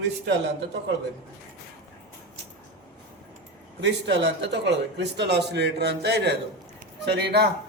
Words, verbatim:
Crystal ಅಂತ ತಗೊಳ್ಬೇಕು. Crystal ಅಂತ ತಗೊಳ್ಬೇಕು ಕ್ರಿಸ್ಟಲ್ ಆಸಿಲೇಟರ್ ಅಂತ ಇದೆ ಅದು, ಸರಿನಾ?